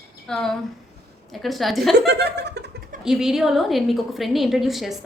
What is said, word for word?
ఎక్కడ స్టార్ట్ చేయాలి? ఈ వీడియోలో నేను మీకు ఒక ఫ్రెండ్ని ఇంట్రడ్యూస్ చేస్తాను.